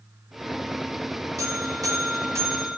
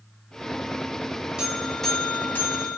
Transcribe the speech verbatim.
(no speech)